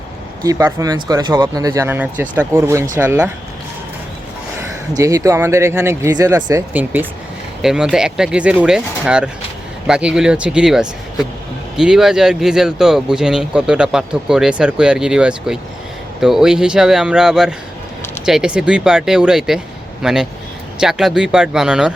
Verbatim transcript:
কি পারফরমেন্স করে সব আপনাদের জানানোর চেষ্টা করব ইনশাআল্লাহ। যেহেতু আমাদের এখানে গ্রিজেল আছে তিন পিস, এর মধ্যে একটা গ্রিজেল উড়ে আর বাকিগুলি হচ্ছে গিরিবাজ। তো গিরিবাজ আর গ্রিজেল তো বুঝেনি কতটা পার্থক্য, রেসার কই আর গিরিবাজ কই। তো ওই হিসাবে আমরা আবার চাইতেছি দুই পার্টে উড়াইতে, মানে চাকলা দুই পার্ট বানানোর।